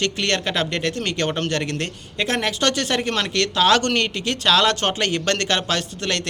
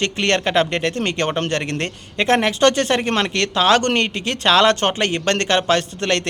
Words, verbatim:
Clear cut update అయితే మీకు ఇవ్వడం జరిగింది. ఇక నెక్స్ట్ వచ్చేసరికి మనకి తాగునీటికి చాలా చోట్ల ఇబ్బందికర పరిస్థితులు అయితే